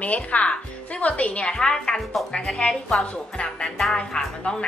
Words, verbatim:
เมตรค่ะซึ่งปกติเนี่ยถ้าการตกการกระแทกที่ความสูงขนาดนั้นได้ค่ะมันต้อง